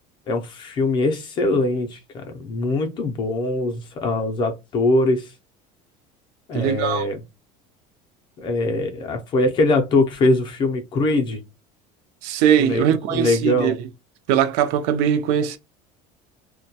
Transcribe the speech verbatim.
É um filme excelente, cara. Muito bom. Os, ah, os atores. Que legal. É, é, foi aquele ator que fez o filme Creed, o, Sei, eu ne- o reconheci Negão. ele. Pela capa eu acabei reconhecendo.